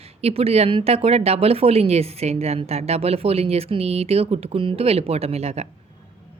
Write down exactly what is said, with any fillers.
ఇప్పుడు ఇదంతా కూడా డబల్ ఫోల్డింగ్ చేసేసేయండి. ఇదంతా డబల్ ఫోల్డింగ్ చేసుకుని నీట్‌గా కుట్టుకుంటూ వెళ్ళిపోవటం ఇలాగా.